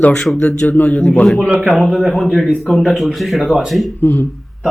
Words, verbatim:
দর্শকদের জন্য যদি বলেন উপলক্ষে আমাদের এখন যে ডিসকাউন্টটা চলছে সেটা তো আছেই। হুম